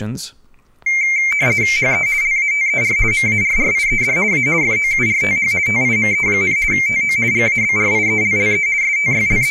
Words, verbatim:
as a chef, as a person who cooks, because I only know like three things. I can only make really three things. Maybe I can grill a little bit okay. and put